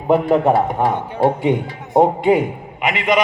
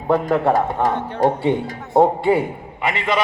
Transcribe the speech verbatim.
बंद करा. हा ओके ओके. आणि जरा